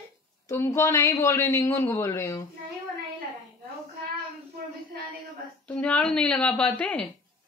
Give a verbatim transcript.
तुमको नहीं बोल रही, निंगुन को बोल रही हूँ। नहीं वो नहीं लगाएगा, वो खा भी खा देगा बस। तुम झाड़ू नहीं लगा पाते?